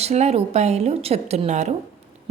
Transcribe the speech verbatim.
లక్షల రూపాయలు చెప్తున్నారు.